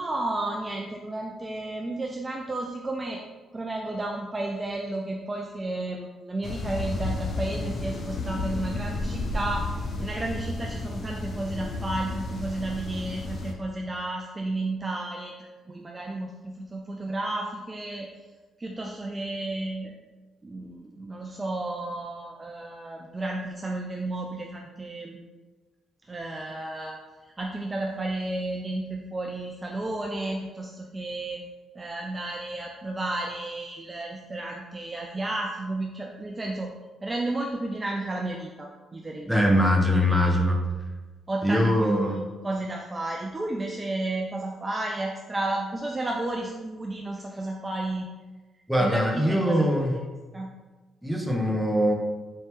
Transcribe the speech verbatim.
No, niente, durante... mi piace tanto, siccome provengo da un paesello che poi si è... la mia vita è da, dal paese si è spostata in una grande città, nella grande città ci sono tante cose da fare, tante cose da vedere, tante cose da sperimentare, tra cui magari mostre foto- fotografiche, piuttosto che, mm, non lo so, eh, durante il salone del mobile, tante eh, attività da fare dentro e fuori salone, piuttosto che eh, andare a provare il ristorante asiatico, che- cioè, nel senso rende molto più dinamica la mia vita vivere in Eh, città, immagino, quindi immagino. ho tante Io... cose da fare. Tu invece cosa fai extra? Non so se lavori, studi, non so cosa fai nella Guarda, vita e cosa fai io, extra. io sono